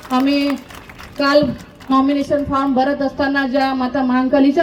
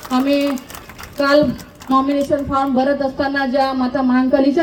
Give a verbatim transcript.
आम्ही काल nomination form Bharat असताना ज्या माता महांकालीच्या